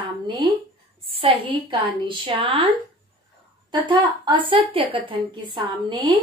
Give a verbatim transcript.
सामने सही का निशान तथा असत्य कथन के सामने